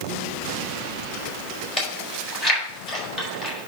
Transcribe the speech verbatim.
(no speech)